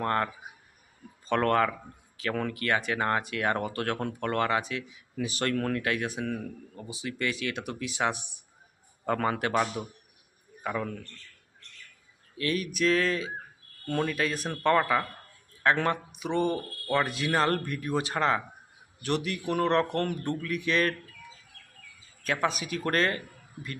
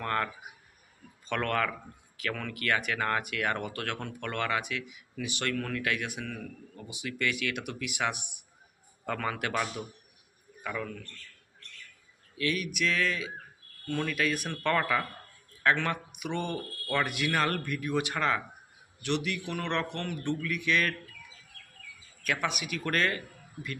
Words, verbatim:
আমার ফলোয়ার কেমন কি আছে না আছে, আর অত যখন ফলোয়ার আছে নিশ্চয়ই মনিটাইজেশন অবশ্যই পেয়েছি, এটা তো বিশ্বাস বা মানতে বাধ্য। কারণ এই যে মনিটাইজেশন পাওয়াটা একমাত্র অরিজিনাল ভিডিও ছাড়া, যদি কোনো রকম ডুপ্লিকেট ক্যাপাসিটি করে ভিডিও